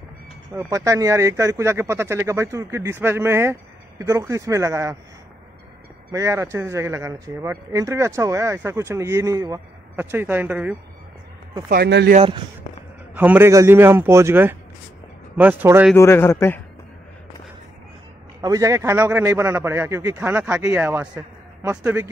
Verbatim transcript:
पता नहीं यार, एक तारीख को जाके पता चलेगा भाई तू कि डिस्पैच में है इधर को किस में लगाया। भाई यार अच्छे से जगह लगाना चाहिए। बट इंटरव्यू अच्छा हुआ है, ऐसा कुछ नहीं ये नहीं हुआ, अच्छा ही था इंटरव्यू। तो फाइनली यार हमारे गली में हम पहुंच गए, बस थोड़ा ही दूर है घर पे। अभी जाके खाना वगैरह नहीं बनाना पड़ेगा क्योंकि खाना खा के ही आया वहाँ से मस्त भी।